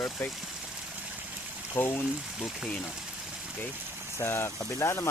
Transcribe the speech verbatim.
perfect cone volcano. Okay? Sa kabila naman